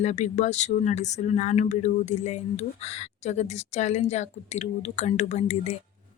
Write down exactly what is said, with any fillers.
Big boss show ನಡೆಸಲು ನಾನು ಬಿಡುವುದಿಲ್ಲ ಎಂದು ಜಗದೀಶ್ ಚಾಲೆಂಜ್ ಹಾಕುತ್ತಿರುವುದು ಕಂಡು ಬಂದಿದೆ.